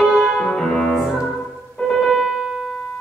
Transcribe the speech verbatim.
(no speech)